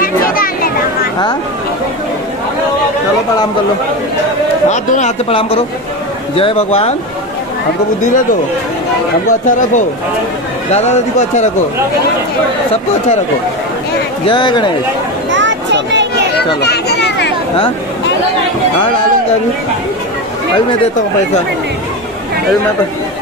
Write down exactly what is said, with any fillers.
हाँ चलो प्रणाम कर लो, हाथ दो ना, हाथ से प्रणाम करो। जय भगवान, हमको बुद्धि दे दो, हमको अच्छा रखो, दादा दादी को अच्छा रखो, सबको अच्छा रखो। जय गणेश। चलो हाँ हाँ डालूंगा अभी, अभी मैं देता हूँ पैसा, अभी मैं